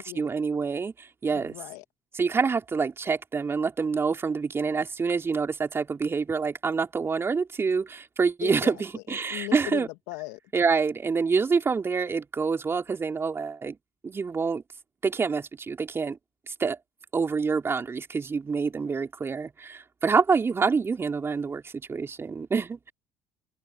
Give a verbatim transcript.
you anyway. Yes. Right. So you kinda have to, like, check them and let them know from the beginning as soon as you notice that type of behavior, like, "I'm not the one or the two for you to be" Exactly. Nip it in the bud. Right, and then usually from there, it goes well 'cause they know, like, you won't they can't mess with you, they can't step over your boundaries 'cause you've made them very clear. But how about you? How do you handle that in the work situation?